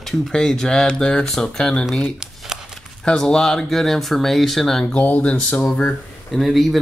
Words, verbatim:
two-page ad there, so kind of neat. Has a lot of good information on gold and silver, and it even